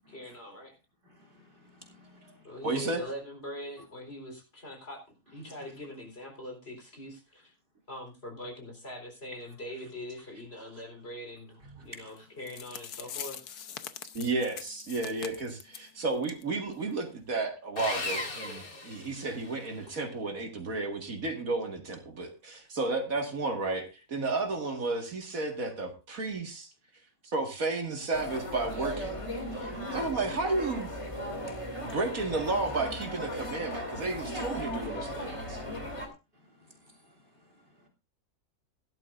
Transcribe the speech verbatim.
carrying on, right? What you say? Eleven bread, where he was trying to cop, he tried to give an example of the excuse um for breaking the Sabbath, saying if David did it for eating unleavened bread and you know carrying on and so forth. Yes, yeah, yeah. Because so we we we looked at that a while ago, and he, he said he went in the temple and ate the bread, which he didn't go in the temple. But so that that's one, right? Then the other one was he said that the priests profane the Sabbath by working. I'm like, how you breaking the law by keeping a commandment? Because they was told to do those things.